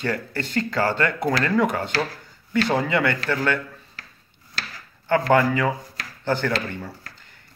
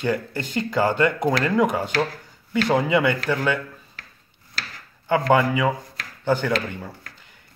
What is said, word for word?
che essiccate, come nel mio caso, bisogna metterle a bagno la sera prima.